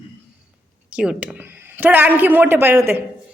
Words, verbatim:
Cute. थोडं आणखी मोठे पाहिजे होते.